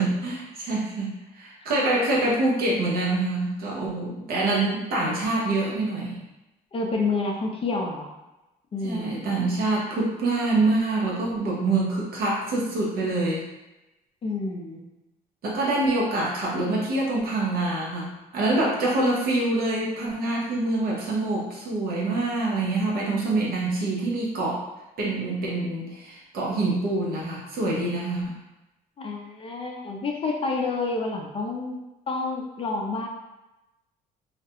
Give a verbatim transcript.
ใช่ ๆ เคยไป เคยไปภูเก็ตเหมือนกันค่ะ ก็ โอ้โฮ แต่อันนั้นต่างชาติเยอะไปหน่อย เออ เป็นเมืองนักท่องเที่ยวอะเนาะ อืใช่ ม ต่างชาติพลุกพล่านมาก แล้วก็แบบเมืองคึกคักสุด ๆ ไปเลย อืม แล้วก็ได้มีโอกาสขับรถมาเที่ยวตรงพังงาค่ะ อันนั้นแบบจะคนละฟีลเลย พังงาคือเมืองแบบสงบสวยมาก อะไรอย่างเงี้ยค่ะ ไปตรงเสม็ดนางชีที่มีเกาะเป็น เป็นเกาะหินปูนน่ะค่ะ สวยดีนะคะ อา ไม่เคยไปเลย วันหลังต้อง ต้องลองบ้าง